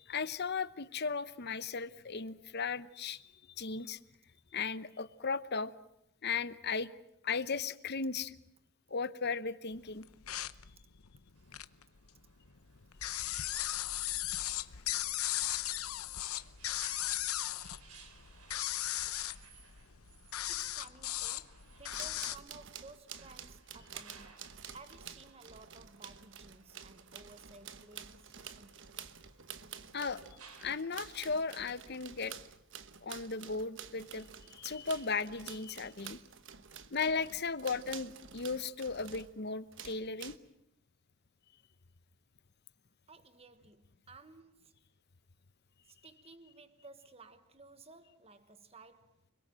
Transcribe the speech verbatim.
I saw a picture of myself in flat sh- jeans and a crop top, and I I just cringed. What were we thinking? It's funny though, there's some of those trends are coming back. Have you seen a lot of baggy jeans and oversized leggings recently? Oh, I'm not sure I can get on the board with the super baggy jeans again. My legs have gotten used to a bit more tailoring. I hear you. I'm s- sticking with the slight looser, like a slight